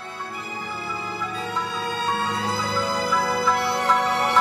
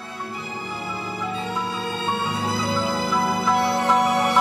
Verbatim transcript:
(no speech)